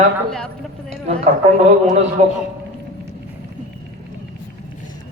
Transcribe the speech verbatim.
ನಾನು ಕರ್ಕೊಂಡು ಹೋಗಿ ಉಣಿಸ್ಬೇಕು.